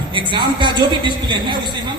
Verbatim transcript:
exam का जो भी डिसिप्लिन है उसे हम